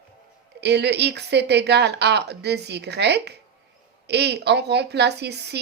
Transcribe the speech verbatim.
et le x est égal à deux y. Et on remplace ici